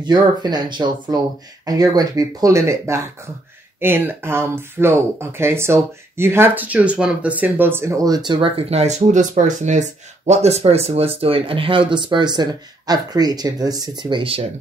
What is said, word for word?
your financial flow, and you're going to be pulling it back in um, flow. Okay, so you have to choose one of the symbols in order to recognize who this person is, what this person was doing, and how this person have created this situation.